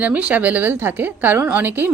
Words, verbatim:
নিরামিষ অ্যাভেলেবেল থাকে, কারণ অনেকেই